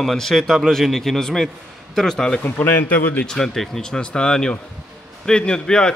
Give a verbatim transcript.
Manšeta blažilnik in vzmet ter ostale komponente v odličnem tehničnem stanju. Redni odbijač